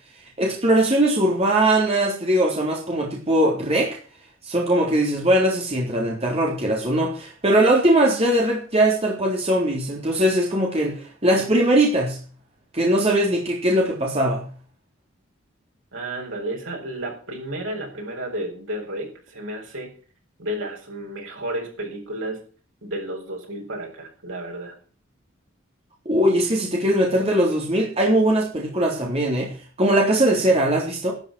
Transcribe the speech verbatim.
Exploraciones urbanas, te digo, o sea, más como tipo rec, son como que dices, bueno, no sé si entran en terror, quieras o no, pero la última ya de rec ya es tal cual de zombies, entonces es como que las primeritas, que no sabías ni qué, qué es lo que pasaba. Ándale, esa, la primera, la primera de, de Rec se me hace de las mejores películas de los dos mil para acá, la verdad. Uy, es que si te quieres meter de los dos mil hay muy buenas películas también, ¿eh? Como La Casa de Cera, ¿la has visto?